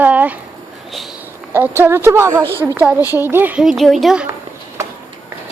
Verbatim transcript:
Ee, e, tanıtım amaçlı bir tane şeydi, videoydu.